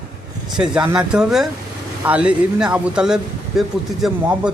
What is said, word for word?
সে জান্নাতে হবে। আলী ইবনে আবু তালেবের প্রতি যে মহব্বত